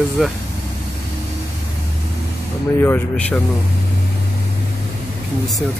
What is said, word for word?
Beleza? Vamos aí hoje mexendo no quinhentos